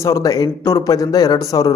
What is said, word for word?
ಸಾವಿರದ ಎಂಟುನೂರು ರೂಪಾಯಿದಿಂದ ಎರಡು ಸಾವಿರ